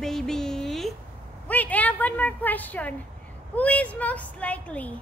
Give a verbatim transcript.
Baby? Wait, I have one more question. Who is most likely